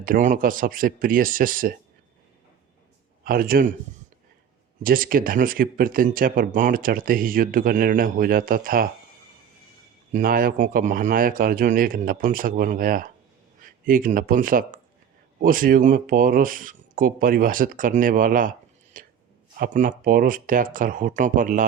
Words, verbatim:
द्रोण का सबसे प्रिय शिष्य अर्जुन, जिसके धनुष की प्रत्यंचा पर बाण चढ़ते ही युद्ध का निर्णय हो जाता था। नायकों का महानायक अर्जुन एक नपुंसक बन गया। एक नपुंसक उस युग में पौरुष को परिभाषित करने वाला अपना पौरुष त्याग कर होठों पर लाल